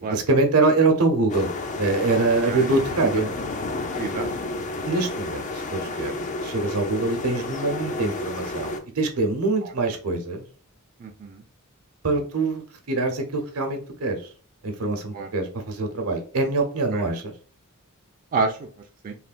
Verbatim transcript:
Basicamente era era o teu Google, eh, era a bibliotecária. Exato. Neste momento, se fores ver, chegas ao Google e tens muita informação. E tens que ler muito mais coisas Uhum. para tu retirares aquilo que realmente tu queres, a informação que tu Claro. queres para fazer o trabalho. É a minha opinião, não Ok. achas? Acho, acho que sim.